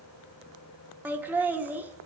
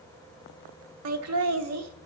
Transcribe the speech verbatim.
Micro easy.